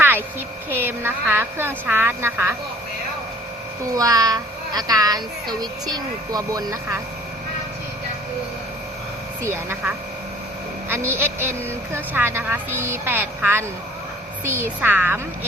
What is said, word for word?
ถ่ายคลิปเคมนะคะเครื่องชาร์จนะคะตัวอาการสวิตชิ่งตัวบนนะคะเสียนะคะอันนี้ เอส เอ็น เครื่องชาร์จนะคะ ซี แปดพัน สี่ สาม